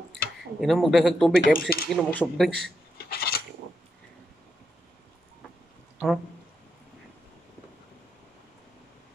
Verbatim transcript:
Inom mo daghang tubig ay sige inom og soft drinks. Huh?